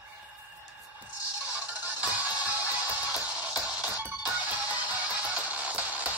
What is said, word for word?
(no speech)